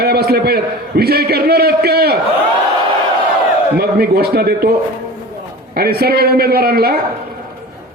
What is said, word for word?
बसल्या पाहिजेत. विजय करणार आहात का? मग मी घोषणा देतो आणि सर्व उमेदवारांना